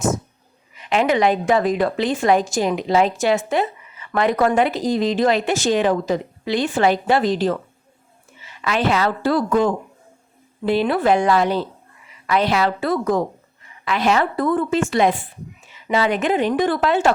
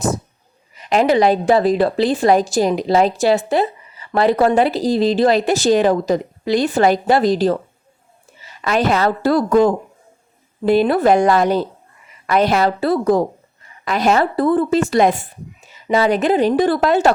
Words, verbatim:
And like the video. Please like చేయండి. Like చేస్తే మరికొందరికి ఈ వీడియో అయితే షేర్ అవుతుంది. Please like the video. I have to go. నేను వెళ్ళాలి. I have to go. I have two rupees less. నా దగ్గర రెండు రూపాయలు తక్కువ